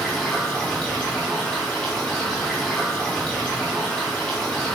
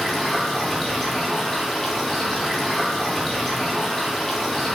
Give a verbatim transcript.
(no speech)